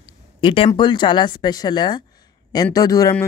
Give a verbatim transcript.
ఈ టెంపుల్ చాలా స్పెషల్. ఎంతో దూరం